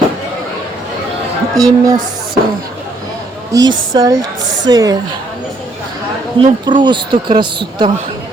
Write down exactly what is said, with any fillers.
і м'ясо, і сальце. Ну просто красота.